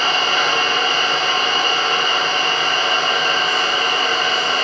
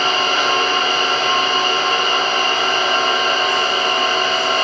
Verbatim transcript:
(no speech)